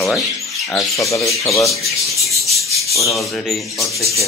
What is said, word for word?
সবাই আর সকালের খাবার ওরা অলরেডি অর্ধেক